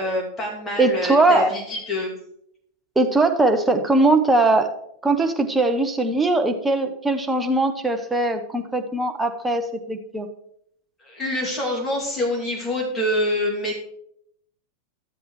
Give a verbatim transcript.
heu, pas mal, Et heu, toi, d'avis de et toi, t'as- ça- comment t'as, quand est-ce que tu as lu ce livre et quel, quel changement tu as fait euh, concrètement après cette lecture? le changement, c'est au niveau de mes